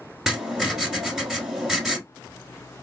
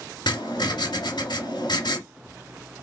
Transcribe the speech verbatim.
(no speech)